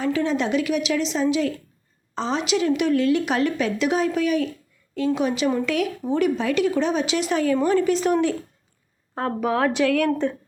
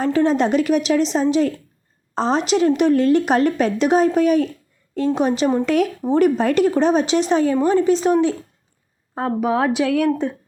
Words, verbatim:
అంటూ నా దగ్గరికి వచ్చాడు సంజయ్. ఆశ్చర్యంతో లిల్లీ కళ్ళు పెద్దగా అయిపోయాయి. ఇంకొంచెం ఉంటే ఊడి బయటికి కూడా వచ్చేస్తాయేమో అనిపిస్తోంది. అబ్బా జయంత్,